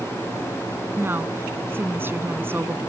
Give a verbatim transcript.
Now, said Mister Harris soberly,